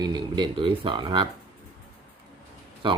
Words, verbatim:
หนึ่งไปเด่นตัวที่สองนะครับสอง